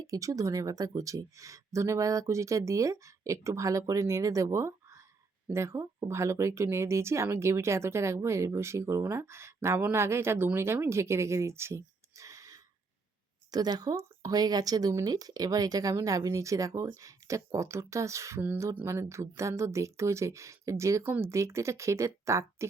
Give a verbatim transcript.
কিছু ধনেপাতা কুচি। ধনেপাতা কুচিটা দিয়ে একটু ভালো করে নেড়ে দেব। দেখো খুব ভালো করে একটু নেড়ে দিয়েছি। আমি গ্রেভিটা এতটা রাখবো, এর বেশি করবো না। নামানোর আগে এটা দু মিনিট আমি ঢেকে রেখে দিচ্ছি। তো দেখো হয়ে গেছে দু মিনিট। এবার এটাকে আমি নামিয়ে নিচ্ছি। দেখো এটা কতটা সুন্দর, মানে দুর্দান্ত দেখতে হয়েছে। যেরকম দেখতে এটা খেতে তার থেকে